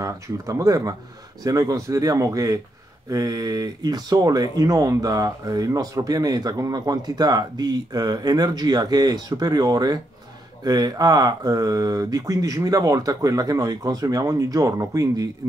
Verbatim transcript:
civiltà moderna. Se noi consideriamo che eh, il Sole inonda eh, il nostro pianeta con una quantità di eh, energia che è superiore eh, a, eh, di quindicimila volte a quella che noi consumiamo ogni giorno, quindi